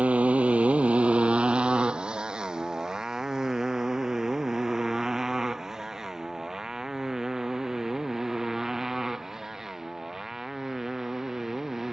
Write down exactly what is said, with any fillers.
(no speech)